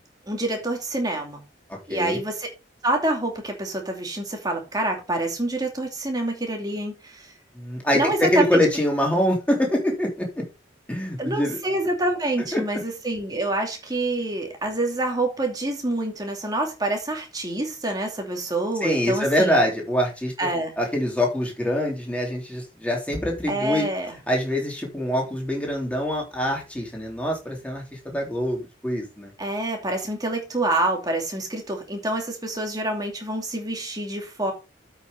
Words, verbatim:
Um diretor de cinema. E aí Ok. você cada roupa que a pessoa tá vestindo, você fala: "Caraca, parece um diretor de cinema aquele ali, hein". Hum, aí tem Não que ser aquele exatamente coletinho marrom? Eu não Dire sei exatamente, mas assim, eu acho que às vezes a roupa diz muito, né, você: "Nossa, parece artista, né, essa pessoa", Sim, então isso é assim verdade. O artista é. aqueles óculos grandes, né, a gente j já sempre atribui, É. às vezes, tipo, um óculos bem grandão a a artista, né. "Nossa, parecendo um artista da Globo", tipo isso, né. É, parece um intelectual, parece um escritor. Então essas pessoas geralmente vão se vestir de fo